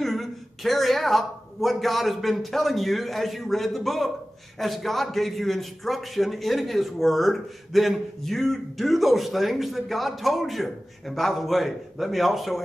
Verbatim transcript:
to carry out what God has been telling you as you read the book. As God gave you instruction in His Word, then you do those things that God told you. And by the way, let me also